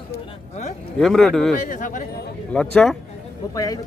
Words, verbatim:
ఏం రేటు లక్ష ముప్పై ఐదు